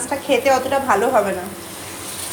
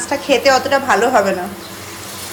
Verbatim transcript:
মাছটা খেতে অতটা ভালো হবে না।